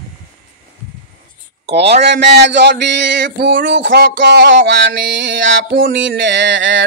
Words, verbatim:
কৰ্মে যদি পুৰুষক আনি আপুনি নে